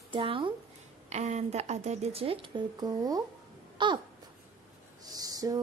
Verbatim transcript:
down and the other digit will go up. So